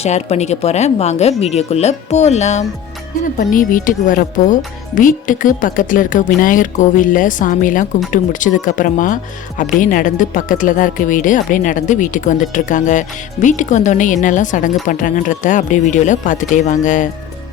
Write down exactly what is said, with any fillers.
Share பண்ணிக்க போகிறேன். வாங்க வீடியோக்குள்ளே போகலாம். இது பண்ணி வீட்டுக்கு வரப்போ வீட்டுக்கு பக்கத்தில் இருக்க விநாயகர் கோவிலில் சாமியெல்லாம் கும்பிட்டு முடிச்சதுக்கப்புறமா அப்படியே நடந்து பக்கத்தில் தான் இருக்க வீடு அப்படியே நடந்து வீட்டுக்கு வந்துட்டுருக்காங்க. வீட்டுக்கு வந்தோடனே என்னெல்லாம் சடங்கு பண்ணுறாங்கன்றத அப்படியே வீடியோவில் பார்த்துட்டே வாங்க.